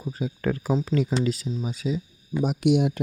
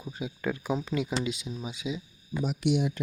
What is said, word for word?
આખું tractor company કન્ડિશનમાં છે. બાકી આ